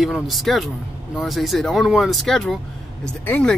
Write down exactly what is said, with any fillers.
Even on the schedule, you know what I'm saying? He said the only one on the schedule is the England